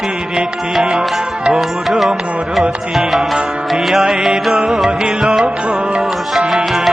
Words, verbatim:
প্রীতি গৌর মূরতি প্রিয়ায় রহিল বসি।